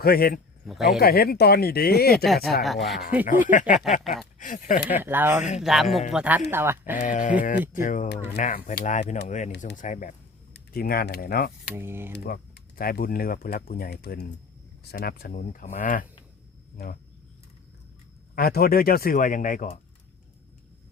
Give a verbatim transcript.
เคยเห็นเอาก็เห็นตอนนี้ดิจะกระช่างว่าเนาะเราสามมุกบ่ทันแต่ว่าเออเจ้าน้ำเพิ่นลายพี่น้องเอ้ยอันนี้สงสัยแบบทีมงานอะไรเนาะนี่พวกสายบุญหรือว่าผู้รักผู้ใหญ่เพิ่นสนับสนุนเข้ามาเนาะอ่าโทษเด้อเจ้าสื่อว่าอย่างไรก่อน